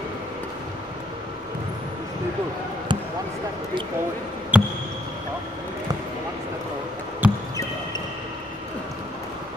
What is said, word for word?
Good. One step forward. Up. One step forward.